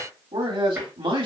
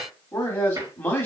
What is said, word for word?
Whereas my